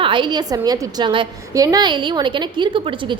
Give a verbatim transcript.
ஐலியை செம்மையாக திட்டுறாங்க. என்ன ஐலி, உனக்கு என்ன கிறுக்கு பிடிச்சிக்கிச்சு?